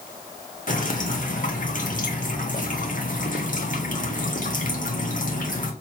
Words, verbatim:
(no speech)